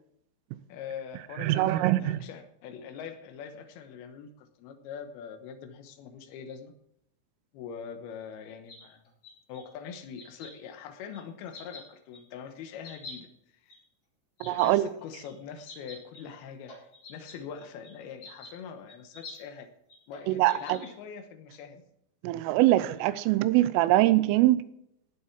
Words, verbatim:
آه، حوار ان ال- شاء الله. الاكشن ال- اللايف اللايف اكشن اللي بيعملوه الكرتونات ده ب- بجد بحسه ملوش اي لازمه. وب يعني ما ما مقتنعش بيه اصل، يعني حرفيا ممكن اتفرج على الكرتون، انت ما عملتليش اي حاجه جديده. انا هقول نفس لك. القصه بنفس كل حاجه، نفس الوقفه، لا يعني حرفيا ما ما استفدتش اي حاجه. لا، العبي شويه في المشاهد. ما انا هقول لك الاكشن موفي بتاع لاين كينج